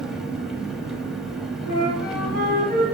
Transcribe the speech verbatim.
(no speech)